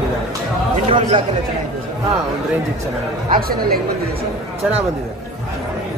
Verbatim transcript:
Interval block ಎಲ್ಲ ಚೆನ್ನಾಗಿದೆ sir. ಹಾಂ, ಒಂದು ರೇಂಜಿಗೆ ಚೆನ್ನಾಗಿದೆ. ಆಕ್ಷನ್ ಎಲ್ಲ ಹೆಂಗೆ ಬಂದಿದೆ ಸರ್? ಚೆನ್ನಾಗಿ ಬಂದಿದೆ.